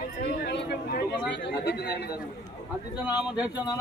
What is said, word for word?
Adityanarayan